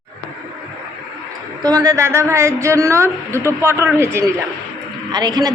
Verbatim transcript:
তোমাদের দাদা ভাইয়ের জন্য দুটো পটল ভেজে নিলাম, আর এখানে